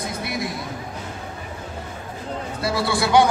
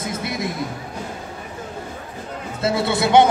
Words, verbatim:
Está nuestros hermanos.